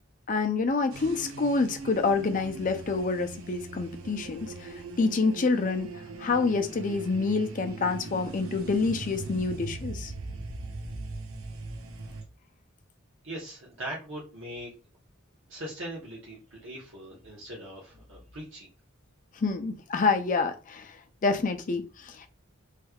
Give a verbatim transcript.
And you know, I think schools could organize leftover recipes competitions, teaching children how yesterday's meal can transform into delicious new dishes. Yes, that would make sustainability playful instead of uh, preachy. Hmm. Ah, yeah, definitely.